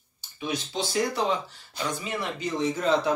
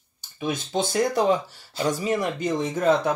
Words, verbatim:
То есть после этого размена белые играют